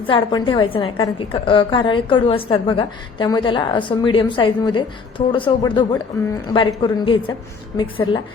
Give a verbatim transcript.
जाड पण ठेवायचं नाही, कारण की कारळे कडू असतात बघा, त्यामुळे त्याला असं मीडियम साईजमध्ये थोडंसं ओबडधोबड बारीक करून घ्यायचं मिक्सरला.